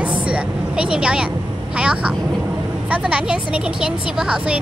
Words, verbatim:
是飞行表演还要好。上次蓝天时那天天气不好，所以